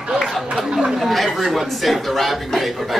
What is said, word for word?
Everyone saved the wrapping paper back